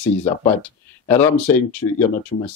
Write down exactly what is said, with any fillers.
Caesar. But as I'm saying to, you know, to myself,